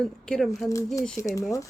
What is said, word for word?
기름 한 흰 시간이면